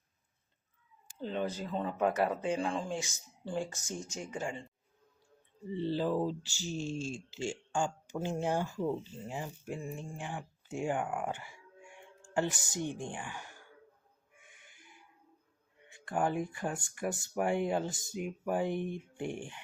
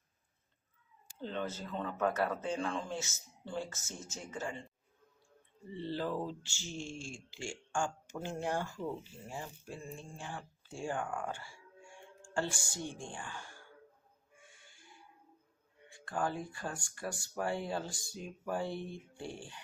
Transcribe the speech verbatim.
ਲਓ ਜੀ ਹੁਣ ਆਪਾਂ ਕਰਦੇ ਇਹਨਾਂ ਨੂੰ ਮਿਕਸ ਮਿਕਸੀ 'ਚ ਗ੍ਰਾਈਂਡ। ਲਓ ਜੀ ਤੇ ਆਪਣੀਆਂ ਹੋ ਗਈਆਂ ਪਿੰਨੀਆਂ ਤਿਆਰ ਅਲਸੀ ਦੀਆਂ। ਕਾਲੀ ਖਸਖਸ ਪਾਈ, ਅਲਸੀ ਪਾਈ ਤੇ